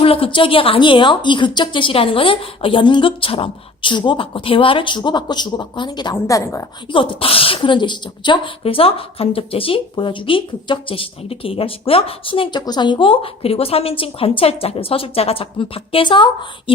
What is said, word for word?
별로 극적 이야기 아니에요. 이 극적 제시라는 거는 연극처럼 주고받고 대화를 주고받고 주고받고 하는 게 나온다는 거예요. 이거 어때? 다 그런 제시죠. 그죠? 그래서 간접 제시, 보여주기, 극적 제시다. 이렇게 얘기할 수 있고요. 순행적 구성이고 그리고 삼 인칭 관찰자, 그래서 서술자가 작품 밖에서